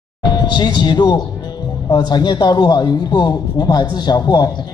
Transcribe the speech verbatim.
西岐路呃产业道路哈，有一部五百只小货。